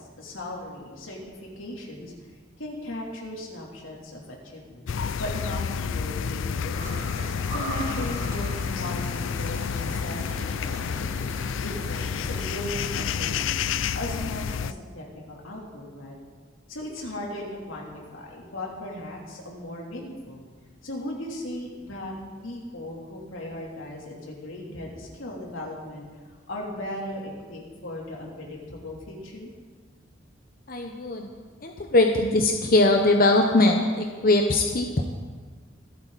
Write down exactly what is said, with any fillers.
salary certifications can capture snapshots of achievement, but not as much as the technical output, right? So it's harder to quantify, but perhaps more meaningful. So would you say that people who prioritize integrated skill development are better equipped for the unpredictable future? I would. Integrated skill development equips people